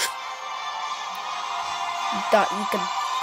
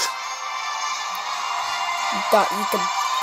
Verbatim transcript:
that you can